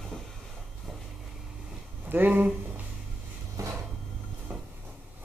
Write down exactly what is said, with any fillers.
Then